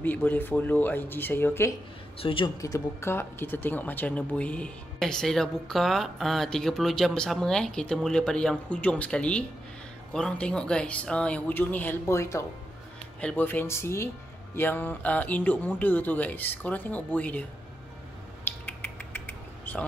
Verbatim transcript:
Boleh follow I G saya, okay? So jom kita buka, kita tengok macam mana buih. Eh, saya dah buka uh, tiga puluh jam bersama eh. Kita mula pada yang hujung sekali. Korang tengok guys, uh, yang hujung ni Hellboy tau. Hellboy fancy. Yang uh, induk muda tu guys. Korang tengok buih dia. Sangat